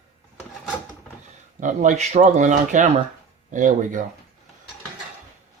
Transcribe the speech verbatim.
Nothing like struggling on camera. There we go.